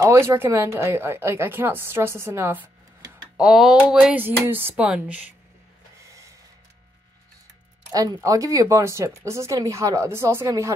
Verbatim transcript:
always recommend, I, I, I cannot stress this enough, always use sponge. And I'll give you a bonus tip. This is going to be how to, this is also going to be how